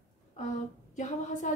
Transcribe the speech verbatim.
यहाँ वहाँ से